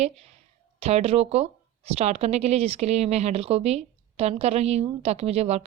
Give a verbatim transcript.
third row को start करने के लिए, जिसके लिए मैं हैंडल को भी टर्न कर रही हूँ ताकि मुझे वर्क